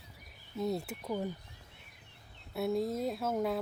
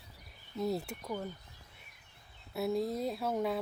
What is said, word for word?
นี่ทุกคนอันนี้ห้องน้ำ